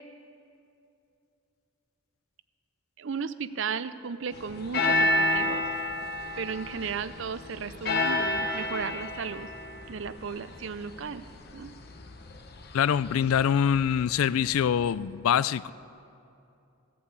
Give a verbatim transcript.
Un hospital cumple con muchos objetivos, pero en general todo se resume en mejorar la salud de la población local, ¿no? Claro, brindar un servicio básico.